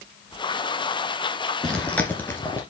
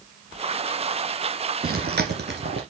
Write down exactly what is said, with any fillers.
(no speech)